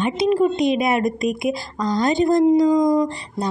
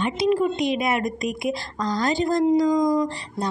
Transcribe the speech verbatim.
ആട്ടിൻകുട്ടിയുടെ അടുത്തേക്ക് ആര് വന്നു?